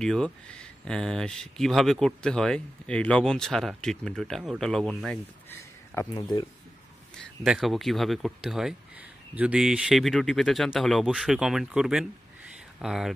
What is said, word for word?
Video কিভাবে করতে হয় এই লবণ ছাড়া ট্রিটমেন্ট, ওটা ওটা লবণ না, আপনাদের দেখাবো কিভাবে করতে হয়। যদি সেই ভিডিওটি পেতে চান তাহলে অবশ্যই কমেন্ট করবেন। আর